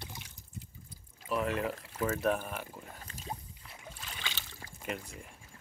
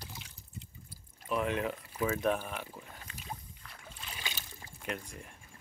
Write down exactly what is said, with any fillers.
Olha a cor da água. Quer dizer,